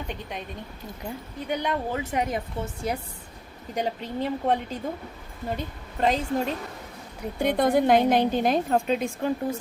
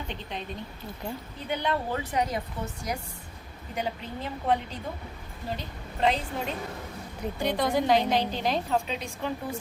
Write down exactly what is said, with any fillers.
ತೆಗಿತಾ ಇದ್ದೀನಿ. ಓಕೆ, ಇದೆಲ್ಲ ಓಲ್ಡ್ ಸ್ಯಾರಿ ಅಫ್ಕೋರ್ಸ್. ಎಸ್, ಇದೆಲ್ಲ ಪ್ರೀಮಿಯಂ ಕ್ವಾಲಿಟಿದು. ನೋಡಿ ಪ್ರೈಸ್ ನೋಡಿ three thousand nine ninety nine after discount two